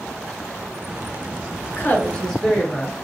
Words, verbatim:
cut, which was very rough.